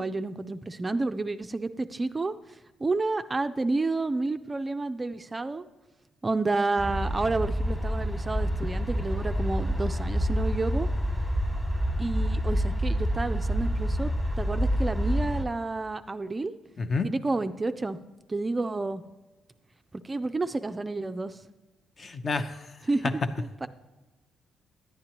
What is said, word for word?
Yo lo encuentro impresionante porque pienso que este chico, una, ha tenido mil problemas de visado. Onda, ahora por ejemplo está con el visado de estudiante que le dura como dos años, si no me equivoco. Y, oye, ¿sabes qué? Yo estaba pensando incluso, ¿te acuerdas que la amiga, la Abril, uh-huh. tiene como veintiocho? Yo digo, ¿por qué, ¿por qué no se casan ellos dos? Nah.